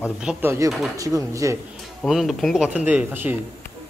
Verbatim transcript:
아 무섭다. 얘 뭐 지금 이제 어느 정도 본 것 같은데 다시